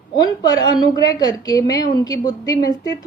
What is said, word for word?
उन पर अनुग्रह करके मैं उनकी बुद्धि में स्थित